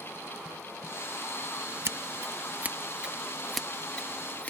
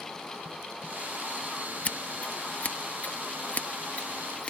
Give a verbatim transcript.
(no speech)